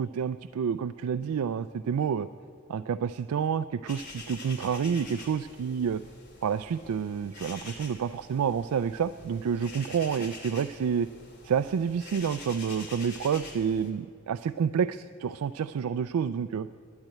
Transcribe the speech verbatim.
côté un petit peu, comme tu l'as dit, hein, c'est tes mots, heu, incapacitant, quelque chose qui te contrarie et quelque chose qui, heu, par la suite, heu, tu as l'impression de pas forcément avancer avec ça. Donc, heu, je comprends et c'est vrai que c'est c'est assez difficile, hein, comme, heu, comme épreuve, c'est, mmh, assez complexe de ressentir ce genre de choses donc, heu